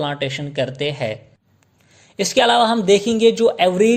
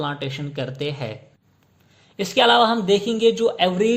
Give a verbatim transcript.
Plantation करते हैं। इसके अलावा हम देखेंगे जो एवरेज